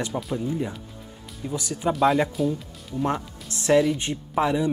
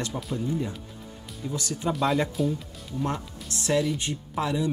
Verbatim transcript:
para a planilha e você trabalha com uma série de parâmetros